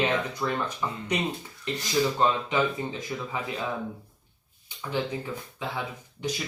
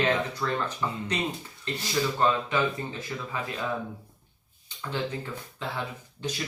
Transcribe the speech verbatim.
Yeah, the dream match. Mm. I think it should have gone. I don't think they should have had it. Um, I don't think of they had. They should